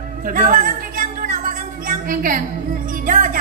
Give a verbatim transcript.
Nawakan Trikyang tuh, nawakan Trikyang. Engken. Ido.